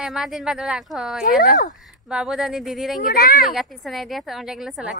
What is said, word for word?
Martin pada aku, ya dah. Babu dan ini diri orang kita pilih ganti sana dia, orang jaga salah